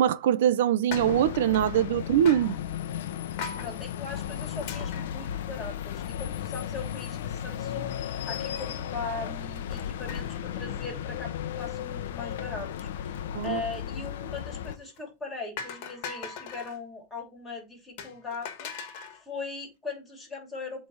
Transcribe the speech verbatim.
uma recordaçãozinha ou outra, nada do outro mundo. Pronto, é que lá as coisas são mesmo muito baratas. E como tu sabes, é o país que Samsung há aqui a comprar equipamentos para trazer para cá para lá são muito mais baratos. Uh, e uma das coisas que eu reparei que as minhas amigas tiveram alguma dificuldade foi quando chegámos ao aeroporto.